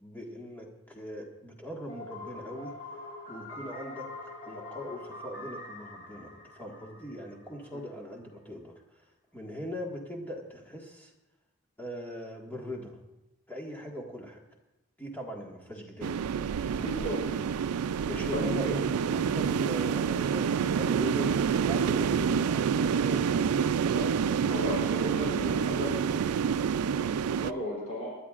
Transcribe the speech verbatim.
بإنك بتقرب من ربنا قوي، ويكون عندك نقاء وصفاء بينك وبين ربنا. انت فاهم قصدي؟ يعني تكون صادق على قد ما تقدر. من هنا بتبدأ تحس آه بالرضا في أي حاجة وكل حاجة. دي طبعا اللي مفيهاش جدال. مش ولا